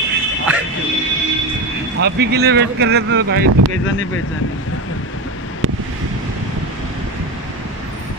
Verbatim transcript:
आप ही के लिए वेट कर रहे थे भाई, तो कैसा नहीं पहचाने।